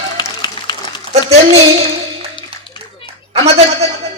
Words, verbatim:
তো তেমনি আমাদের